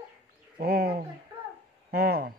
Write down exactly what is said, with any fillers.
ಹ್ಞೂ ಹ್ಞೂ